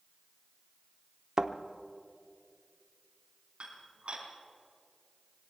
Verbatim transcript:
(no speech)